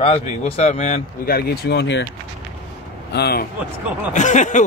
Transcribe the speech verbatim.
Crosby, what's up, man? We got to get you on here. Um, what's going on?